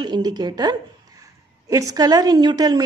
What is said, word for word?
indicator. Its color in neutral